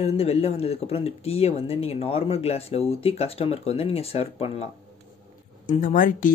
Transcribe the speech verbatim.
இருந்து வெளில வந்ததுக்கப்புறம் இந்த டீயை வந்து நீங்கள் நார்மல் கிளாஸில் ஊற்றி கஸ்டமருக்கு வந்து நீங்கள் சர்வ் பண்ணலாம். இந்த மாதிரி டீ